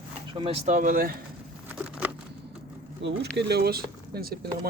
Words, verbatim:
що ми ставили ловушки для ос, в принципі, нормально.